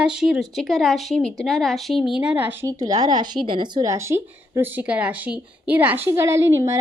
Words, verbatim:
రాశి, వృశ్చిక రాశి, మిథుನ ರಾಶಿ, ಮೀನ ರಾಶಿ, ತುಲಾ ರಾಶಿ, ಧನಸ್ಸು ರಾಶಿ, ವೃಶ್ಚಿಕ ರಾಶಿ. ಈ ರಾಶಿಗಳಲ್ಲಿ ನಿಮ್ಮ